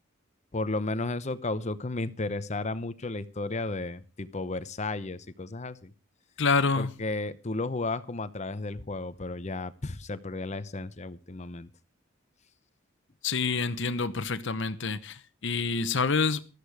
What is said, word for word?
Por lo menos eso causó que me interesara mucho la historia de tipo Versalles y cosas así. Claro. Porque tú lo jugabas como a través del juego, pero ya pf, se perdió la esencia últimamente. Sí, entiendo perfectamente. Y sabes,